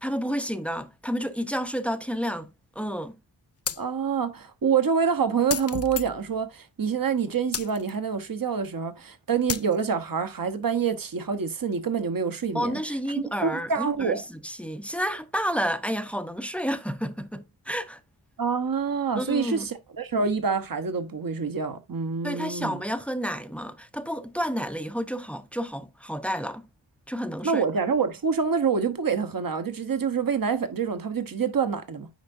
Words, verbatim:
他们不会醒的，他们就一觉睡到天亮。嗯。啊，我周围的好朋友他们跟我讲说，你现在你珍惜吧，你还能有睡觉的时候，等你有了小孩儿，孩子半夜起好几次，你根本就没有睡哦，那眠。是婴儿，家伙婴儿时期，现在大了，哎呀，好能睡啊。啊，所以是嗯，小的时候一般孩子都不会睡觉。对，他小嗯，嘛，要喝奶嘛，他不断奶了以后就好就好好带了，就很能睡。那我假设我出生的时候我就不给他喝奶，我就直接就是喂奶粉这种，他不就直接断奶了吗？